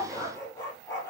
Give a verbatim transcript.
(no speech)